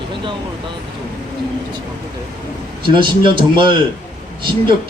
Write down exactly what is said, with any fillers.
현장으로 따는 게 좀 지난 십 년 정말 힘겹게